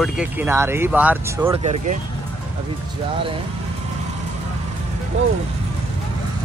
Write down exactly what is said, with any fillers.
Road के किनारे ही बाहर छोड़ करके अभी जा रहे हैं। ओ